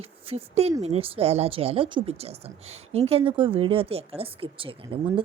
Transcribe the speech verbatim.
Fifteen మినిట్స్లో ఎలా చేయాలో చూపించేస్తాను. ఇంకెందుకు వీడియో అయితే ఎక్కడ స్కిప్ చేయకండి. ముందు